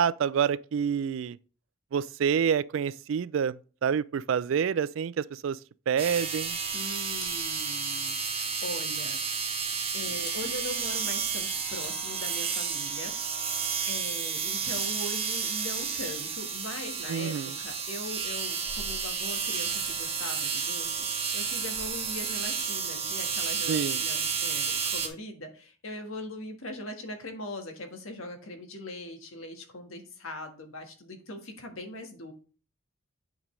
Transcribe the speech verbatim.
agora que você é conhecida, sabe, por fazer, assim, que as pessoas te pedem? Hum, olha, eh, hoje eu não moro mais tão próximo da minha família, eh, então hoje não tanto, mas na Uhum. época eu eu, como uma boa criança que gostava de doce, eu quis evoluir a gelatina, tinha aquela Sim. gelatina, eh, colorida, eu evoluí pra gelatina cremosa, que aí você joga creme de leite, leite condensado, bate tudo, então fica bem mais